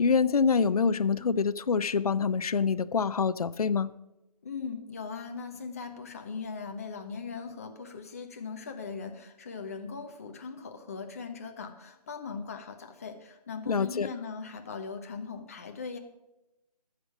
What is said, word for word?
医院现在有没有什么特别的措施帮他们顺利的挂号缴费吗？嗯，有啊。那现在不少医院呀、为老年人和不熟悉智能设备的人设有人工服务窗口和志愿者岗，帮忙挂号缴费。那部分医了解，院呢，还保留传统排队